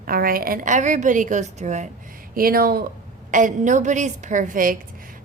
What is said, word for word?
all right? And everybody goes through it, you know, and nobody's perfect.